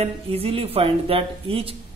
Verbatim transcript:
can easily find that each